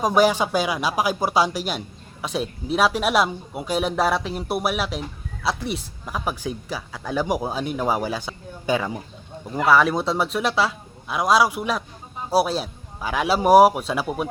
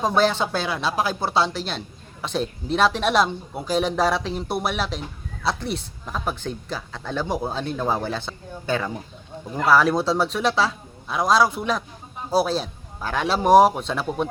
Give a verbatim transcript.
Pabayaan sa pera, napaka-importante niyan. Kasi hindi natin alam kung kailan darating yung tumal natin. At least, nakapag-save ka at alam mo kung ano yung nawawala sa pera mo. Huwag mo kakalimutan magsulat ha. Araw-araw sulat. Okay yan. Para alam mo kung saan napupunta